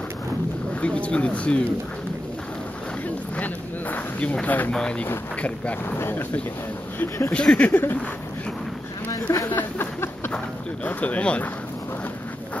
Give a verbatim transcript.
I think between the two, kind of move. Give more time in mind, you can cut it back and forth. Come on, Tyler. Dude, don't say that. Come on.